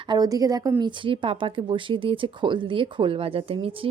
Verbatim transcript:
আর ওদিকে দেখো মিছরি পাপাকে বসিয়ে দিয়েছে খোল দিয়ে খোল বাজাতে। মিছরি